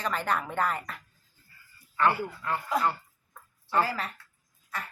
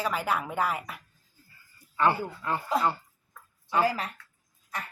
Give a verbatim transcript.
กับไม้ด่างไม่ได้อ่ะเอาเอาเอาใช้ได้ไหม